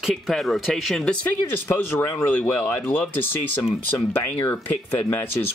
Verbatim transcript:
kick pad rotation. This figure just poses around really well. I'd love to see some, some banger pick fed matches